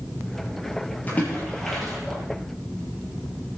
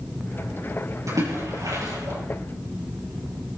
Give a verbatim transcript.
(no speech)